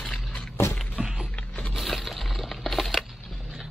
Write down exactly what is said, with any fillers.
(no speech)